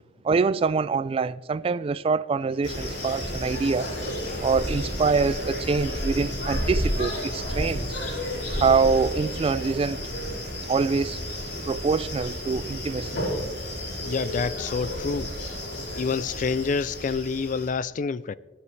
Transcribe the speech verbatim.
or even someone online. Sometimes a short conversation sparks an idea or inspires a change we didn't anticipate. It's strange how influence isn't always proportional to intimacy. Yeah, that's so true. Even strangers can leave a lasting impression.